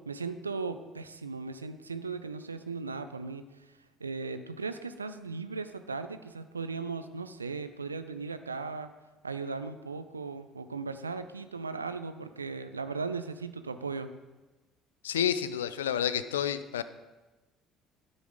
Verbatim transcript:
Me siento pésimo, me siento, siento de que no estoy haciendo nada por mí. Eh, ¿tú crees que estás libre esta tarde? Quizás podríamos, no sé, podrías venir acá, ayudarme un poco o conversar aquí, tomar algo, porque la verdad necesito tu apoyo. Sí, sin duda. Yo la verdad que estoy para